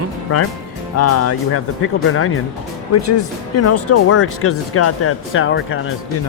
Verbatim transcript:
right? Uh, you have the pickled red onion, which is, you know, still works because it's got that sour kind of, you know,